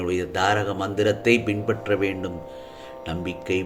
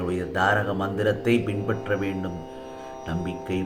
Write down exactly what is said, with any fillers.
தாரக மந்திரத்தை பின்பற்ற வேண்டும். நம்பிக்கை